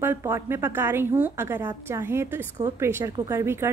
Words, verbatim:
Simple pot में पका रही हूँ। अगर आप चाहें तो इसको प्रेशर कुकर भी कर